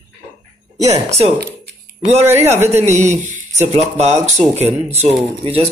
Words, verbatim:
Yeah, so we already have it in the Ziploc bag soaking, so we just